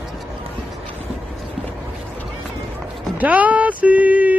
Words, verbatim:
Darcy!